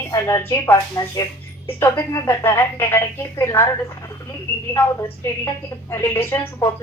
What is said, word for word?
Energy partnership. इस topic में बताया गया है कि फिलहाल रिसेंटली इंडिया और ऑस्ट्रेलिया के रिलेशंस बहुत